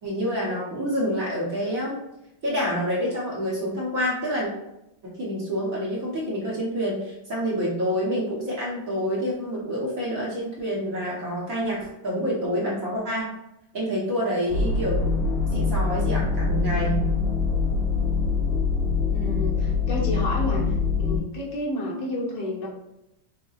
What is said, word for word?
hình như là nó cũng dừng lại ở cái cái đảo nào đấy để cho mọi người xuống tham quan, tức là thì mình xuống, còn nếu như không thích thì mình ở trên thuyền. Xong thì buổi tối mình cũng sẽ ăn tối thêm một bữa buffet nữa trên thuyền, và có ca nhạc sống buổi tối, bắn pháo hoa. Em thấy tour đấy kiểu xịn sò ấy chị ạ, cả một ngày. Ừm, cho chị hỏi là ừ, cái cái mà cái du thuyền độc